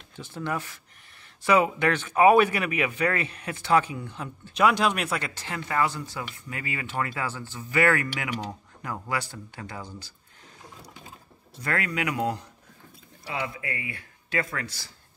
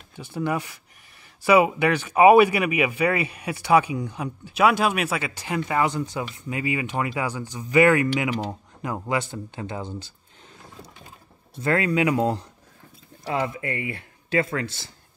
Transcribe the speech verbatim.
just enough. So there's always going to be a very, it's talking, um, John tells me it's like a ten thousandths of maybe even twenty thousandths. It's very minimal. No, less than ten thousandths. Very minimal of a difference